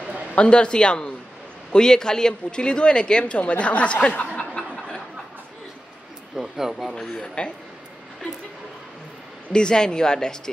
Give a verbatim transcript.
અંદરથી આમ કોઈએ ખાલી એમ પૂછી લીધું હોય ને કેમ છો મજામાં છો ડિઝાઇન યોર ડેસ્ટિની.